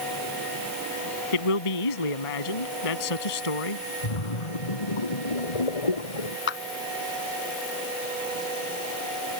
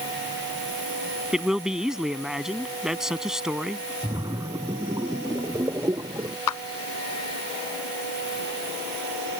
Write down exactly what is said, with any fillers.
It will be easily imagined that such a story